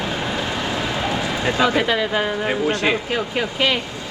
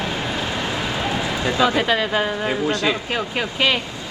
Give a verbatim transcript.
됐다. 어 됐다 됐다 됐다. 백오십. 오케이 오케이 오케이.